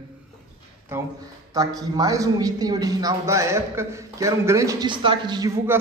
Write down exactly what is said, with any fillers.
Então, tá aqui mais um item original da época, que era um grande destaque de divulgação.